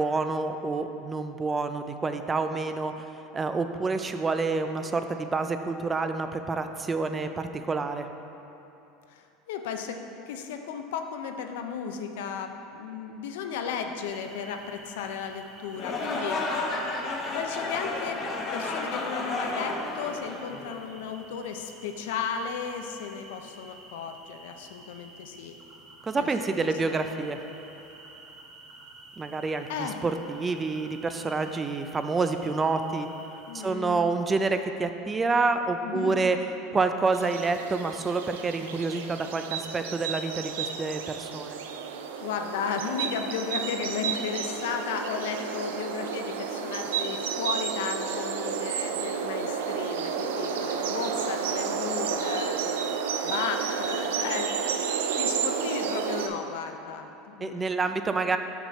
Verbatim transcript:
buono o non buono, di qualità o meno, ehm, oppure ci vuole una sorta di base culturale, una preparazione particolare? Io penso che sia un po' come per la musica, mhmm, bisogna leggere per apprezzare la lettura, quindi penso che anche persone che non hanno letto, se incontrano un autore speciale, se ne possono accorgere, assolutamente sì. Cosa pensi delle biografie? Magari anche di Eh. sportivi, di personaggi famosi, più noti. Sono un genere che ti attira oppure qualcosa hai letto, ma solo perché eri incuriosita da qualche aspetto della vita di queste persone? Guarda, l'unica biografia che m'è interessata, ho letto biografie di personaggi fuori dal del del mainstream, quindi Mozart, Glenn Gould, Bach, cioè gli sportivi proprio no, guarda. E nell'ambito maga